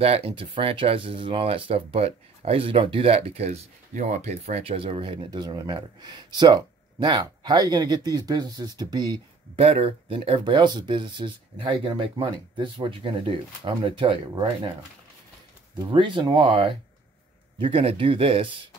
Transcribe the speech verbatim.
that into franchises and all that stuff, but I usually don't do that because you don't want to pay the franchise overhead and it doesn't really matter. So now, how are you going to get these businesses to be better than everybody else's businesses, and how are you going to make money? This is what you're going to do. I'm going to tell you right now. The reason why you're going to do this